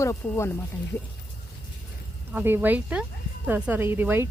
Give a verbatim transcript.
కూర పువ్వు అన్నమాట. ఇవి అవి వైట్ సారీ ఇది వైట్